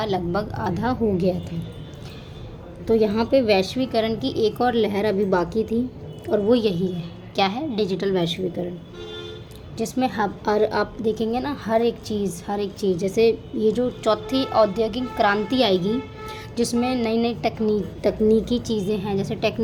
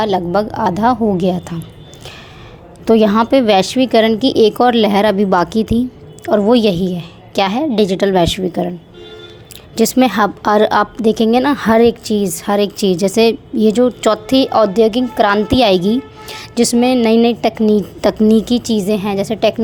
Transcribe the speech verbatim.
लगभग आधा हो गया था। तो यहाँ पे वैश्वीकरण की एक और लहर अभी बाकी थी और वो यही है, क्या है, डिजिटल वैश्वीकरण, जिसमें हर आप देखेंगे ना हर एक चीज़ हर एक चीज़ जैसे ये जो चौथी औद्योगिक क्रांति आएगी जिसमें नई नई तकनीक तकनीकी चीज़ें हैं, जैसे टेक्नो